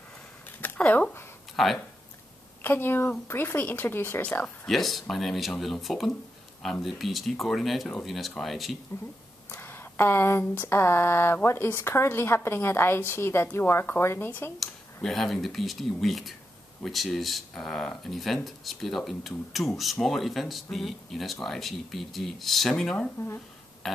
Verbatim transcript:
Hello. Hi. Can you briefly introduce yourself? Yes, my name is Jan-Willem Foppen. I'm the PhD coordinator of UNESCO I H E. Mm-hmm. And uh, what is currently happening at I H E that you are coordinating? We're having the PhD Week, which is uh, an event split up into two smaller events, mm-hmm. the UNESCO I H E PhD Seminar, mm-hmm.